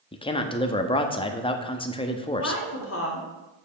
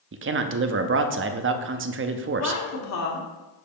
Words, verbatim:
You cannot deliver a broadside without concentrated force. Why, Papa?